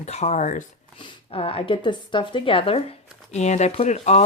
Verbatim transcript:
cars. Uh, I get this stuff together and I put it all